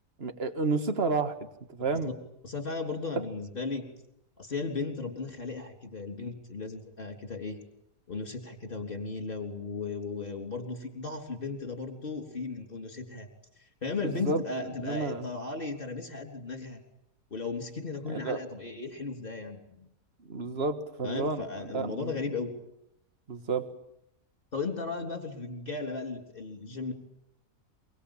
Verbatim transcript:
م- نصيتها راحت، انت فاهم. بالظبط. بس انا فعلا برضه انا بالنسبه لي، اصل هي البنت ربنا خالقها كده، البنت لازم تبقى كده ايه، انوثتها كده وجميله و... و... وبرضه في ضعف البنت ده برضه في من انوثتها. فلما البنت بالظبط، تبقى ده تبقى انا طالعه لي ترابيسها قد دماغها، ولو مسكتني ده كل علقه، ده طب ايه ايه الحلو في ده يعني؟ بالظبط، فاللي فاهم؟ هو انا لا فالموضوع ده م- غريب قوي. بالظبط. طب انت رايك بقى في الرجاله بقى اللي في الجيم؟